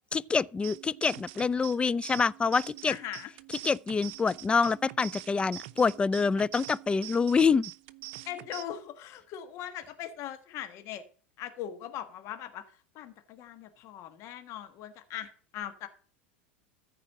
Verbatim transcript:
ขี้เกียจยืนขี้เกียจแบบเล่นลู่วิ่งใช่ป่ะเพราะว่าขี้เกียจขี้เกียจยืนปวดน่องแล้วไปปั่นจักรยานอ่ะปวดกว่าเดิมเลยต้องกลับไปลู่วิ่งเอ็นดูคืออ้วนอะก็ไปเซิร์ชหาในเน็ตอากูก็บอกมาว่าแบบว่าปั่นจักรยานเนี่ยผอมแน่นอนอ้วนก็อ่ะเอาจาก